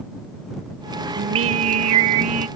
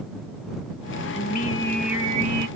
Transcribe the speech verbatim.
(no speech)